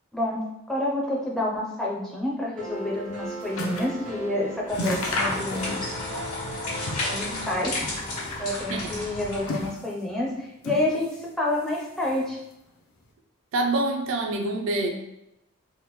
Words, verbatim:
Bom, agora eu vou ter que dar uma saidinha para resolver umas coisinhas que essa conversa a gente faz. Eu tenho que resolver umas coisinhas. E aí a gente se fala mais tarde. Tá bom então, amigo. Um beijo.